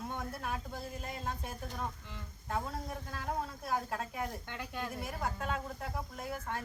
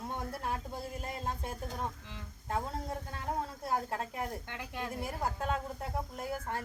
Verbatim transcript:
நம்ம வந்து நாட்டு பகுதியில எல்லாம் சேர்த்துக்கிறோம். டவுனுங்கிறதுனால உனக்கு அது கிடைக்காது. கிடைக்காது. இது மாரி வத்தலா கொடுத்தாக்கா பிள்ளையோ